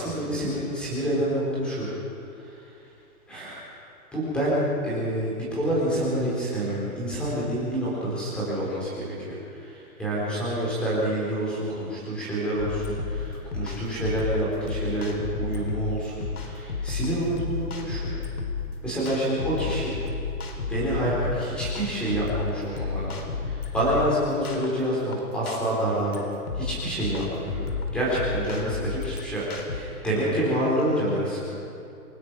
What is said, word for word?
Aslında beni sinir eden nokta şu. Bu ben e, bipolar insanları hiç sevmiyorum. İnsan dediğin bir noktada stabil olması gerekiyor. Yani bu sana gösterdiği ilgi olsun, konuştuğu şeyler olsun, konuştuğu şeylerle yaptığı şeylerle uyumlu olsun. Sinir olduğunu şu. Mesela şimdi o kişi beni hayatta hiçbir şey yapmamış olmama rağmen bana yazmadığı sürece yazmam, asla darlamam, hiçbir şey yapmam. Gerçekten canını sıkacak hiçbir şey yapmam. Demek ki varlığım canını sıkacak.